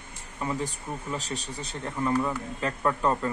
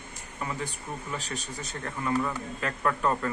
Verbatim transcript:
আমাদের স্ক্রু খোলা শেষ হয়েছে, সেটা এখন আমরা ব্যাক পার্টটা ওপেন